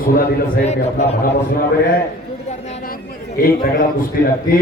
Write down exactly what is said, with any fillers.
सुधा दिला साहेब आपला भला बसवणार आहे. एक तगड़ा कुस्ती लागते.